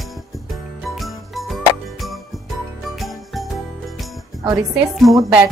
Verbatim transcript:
और इसे smooth batter